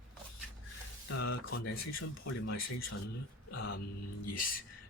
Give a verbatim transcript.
The condensation polymerization um, is